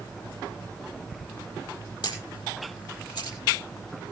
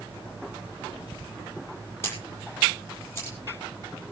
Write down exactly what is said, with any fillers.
(no speech)